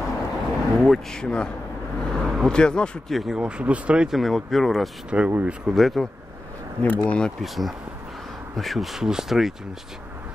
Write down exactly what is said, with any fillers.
Вотчина. Вот я знал, что техникум, что судостроительный, вот первый раз читаю вывеску. До этого не было написано насчет судостроительности.